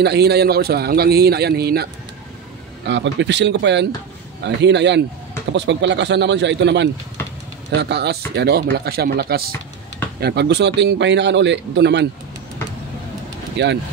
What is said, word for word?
Hina-hina yan mga kaparso, hanggang hina yan, hina. Ah, pag pipisilin ko pa yan, ah, hina yan. Tapos pag palakasan naman siya, ito naman. Sa taas, yan o, malakas siya, malakas. Yan, pag gusto nating pahinaan uli, ito naman. Yan.